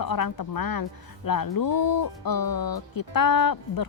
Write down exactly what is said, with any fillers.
seorang teman, lalu uh, kita ber